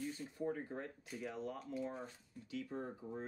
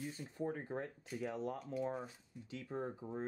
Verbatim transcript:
using forty grit to get a lot more deeper groove.